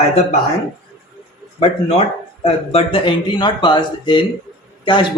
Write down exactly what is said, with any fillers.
by the bank, but not uh, but the entry not passed in cash book.